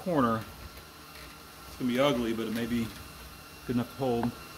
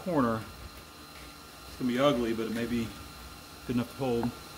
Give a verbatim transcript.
corner. It's gonna be ugly, but it may be good enough to hold.